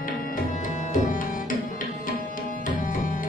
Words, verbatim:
(no speech)